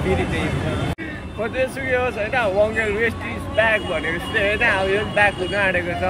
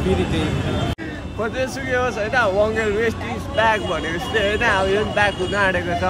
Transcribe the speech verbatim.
म त्यो सुके होस् होइन वङ्गल वेस्ट इज ब्याक भनेको जस्तै होइन अब यो पनि ब्याक हुन आँटेको छ